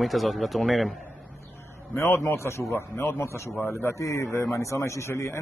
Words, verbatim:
הזאת בטורנירים. מאוד מאוד חשובה, מאוד מאוד חשובה. לדעתי ומהניסיון האישי שלי אין